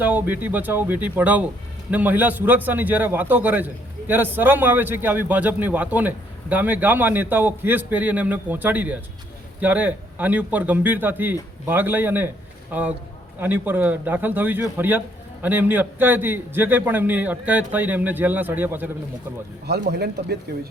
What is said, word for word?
સંસ્થાઓ બેટી બચાવો બેટી પઢાવો ને મહિલા સુરક્ષાની જ્યારે વાતો કરે છે ત્યારે શરમ આવે છે કે આવી ભાજપની વાતોને ગામે ગામ આ નેતાઓ ખેસ પહેરી અને એમને પહોંચાડી રહ્યા છે. ત્યારે આની ઉપર ગંભીરતાથી ભાગ લઈ અને આની ઉપર દાખલ થવી જોઈએ ફરિયાદ અને એમની અટકાયતી જે કંઈ પણ એમની અટકાયત થઈને એમને જેલના સળિયા પાછળ એમને મોકલવા જોઈએ. હાલ મહિલાની તબિયત કેવી છે?